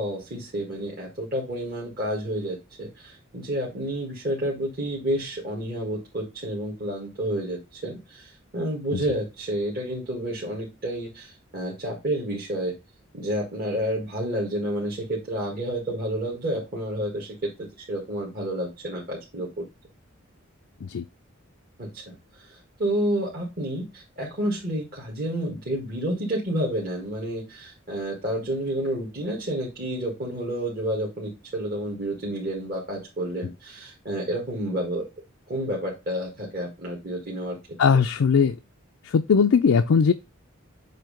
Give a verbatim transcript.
অফিসে মানে এতটা পরিমাণ কাজ হয়ে যাচ্ছে যে আপনি বিষয়টার প্রতি বেশ অনীহা বোধ করছেন এবং ক্লান্ত হয়ে যাচ্ছেন। আ বোঝা জি, যাচ্ছে এটা কিন্তু বেশ অনেকটাই আ চাপের বিষয় যে আপনার আর ভাল লাগছে না। মানে সেক্ষেত্রে আগে হয়তো ভালো লাগতো, এখন আর হয়তো সেক্ষেত্রে সেরকম আর ভালো লাগছে না কাজগুলো করতে। জি। আচ্ছা। তো আপনি এখন আসলে এই কাজের মধ্যে বিরতিটা কিভাবে নেন? মানে অ্যা তার জন্য কি কোনো রুটিন আছে? নাকি যখন হলো যে বা যখন ইচ্ছে হলো তখন বিরতি নিলেন বা কাজ করলেন, অ্যা এরকম ব্যাপার কোন ব্যাপারটা থাকে আপনার বিরতি নেওয়ার ক্ষেত্রে? আসলে সত্যি বলতে কি এখন যে